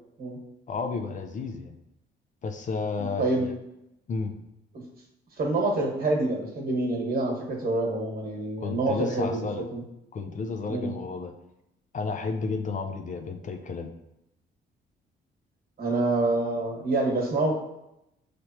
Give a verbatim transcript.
مم. اه بيبقى لذيذ يعني. بس آه طيب، يعني مم. في النمط الهادي بقى بتحب مين يعني، بعيد عن فكره الراب عموما، يعني كنت النمط لسه الهادي هسألك بتحب؟ كنت لسه هسألك مم. الموضوع ده. انا احب جدا عمرو دياب، انت إيه الكلام؟ انا يعني بسمعه